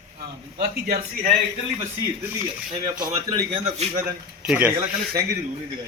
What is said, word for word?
ਹਾਂ ਬਾਕੀ ਜਰਸੀ ਹੈ ਇਧਰਲੀ ਬੱਸੀ ਇਧਰਲੀ ਹੈ, ਐਵੇਂ ਆਪਾਂ ਹਿਮਾਚਲ ਵਾਲੀ ਕਹਿੰਦਾ ਕੋਈ ਫਾਇਦਾ ਨਹੀਂ। ਠੀਕ ਹੈ, ਅਗਲਾ ਕਹਿੰਦਾ ਸਿੰਘ ਜ਼ਰੂਰ ਨਹੀਂ ਦਿਖਾਇਆ।